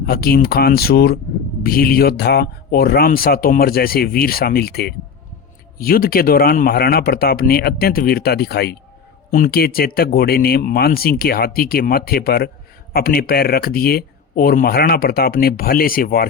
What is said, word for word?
हकीम खान सूर, भील योद्धा और रामसा तोमर जैसे वीर शामिल थे। युद्ध के दौरान महाराणा प्रताप ने अत्यंत वीरता दिखाई। उनके चेतक घोड़े ने मानसिंह के हाथी के माथे पर अपने पैर रख दिए और महाराणा प्रताप ने भाले से वार